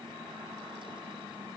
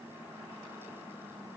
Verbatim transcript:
(no speech)